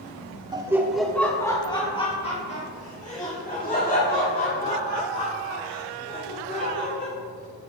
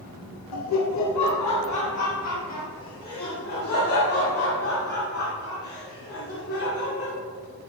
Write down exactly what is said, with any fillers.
(no speech)